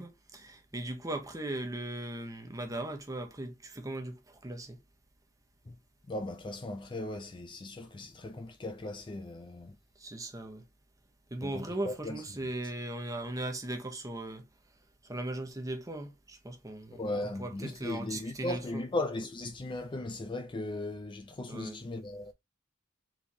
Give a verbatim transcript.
Mais du coup, après le Madara, tu vois, après, tu fais comment du coup pour classer? Non, bah, de toute façon, après, ouais, c'est c'est sûr que c'est très compliqué à classer. euh, C'est ça, ouais. Mais bon, en Donc, vrai, ouais, pas franchement, classer. c'est... On est, on est assez d'accord sur, euh, sur la majorité des points, hein. Je pense qu'on on Ouais, pourra peut-être juste euh, les, en les huit discuter une ports, autre les fois. huit ports, je les sous-estimais un peu, mais c'est vrai que j'ai trop Ouais. sous-estimé